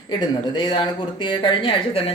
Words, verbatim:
ഇടുന്നത്. ഇതാണ് കുർത്തി കഴിഞ്ഞ ആഴ്ച തന്നെ